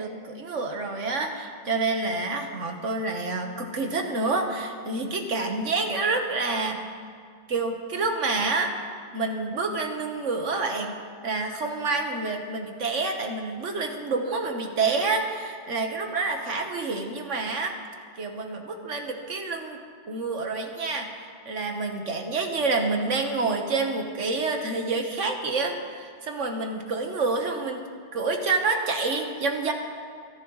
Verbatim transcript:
cưỡi ngựa rồi á, cho nên là họ tôi lại cực kỳ thích nữa. Thì cái cảm giác nó rất là kiểu cái lúc mà mình bước lên lưng ngựa bạn, là không may mình bị, mình bị té, tại mình bước lên không đúng á, mình bị té là cái lúc đó là khá nguy hiểm. Nhưng mà kiểu mình mà bước lên được cái lưng của ngựa rồi nha, là mình cảm giác như là mình đang ngồi trên một cái thế giới khác kìa. Xong rồi mình cưỡi ngựa, xong rồi mình cưỡi cho nó chạy dâm dâm